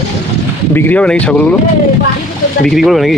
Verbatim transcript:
বিক্রি হবে নাকি ছাগলগুলো? বিক্রি করবে নাকি?